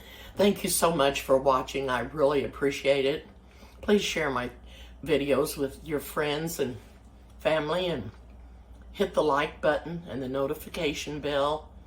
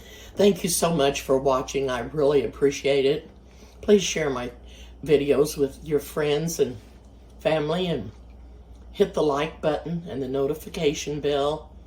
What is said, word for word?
Thank you so much for watching. I really appreciate it. Please share my videos with your friends and family and hit the like button and the notification bell.